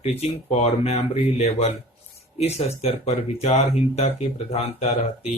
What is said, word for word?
Teaching for memory level. इस स्तर पर विचारहीनता की प्रधानता रहती